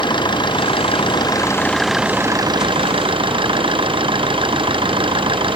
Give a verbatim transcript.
(no speech)